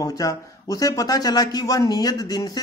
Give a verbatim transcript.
पहुंचा। उसे पता चला कि वह नियत दिन से